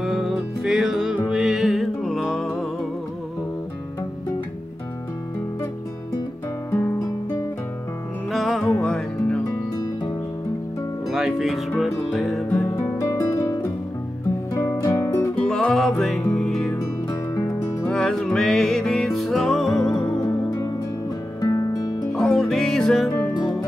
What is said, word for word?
Filled with love, now I know life is worth living, loving you has made it so. All these and